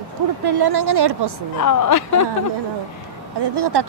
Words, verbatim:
ఇప్పుడు పెళ్ళి అనగానే ఏడుపు వస్తుంది. నేను అది ఎందుకు